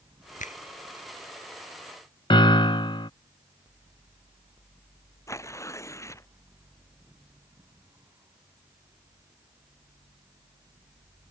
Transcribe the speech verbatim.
(no speech)